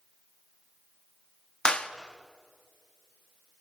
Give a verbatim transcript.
(no speech)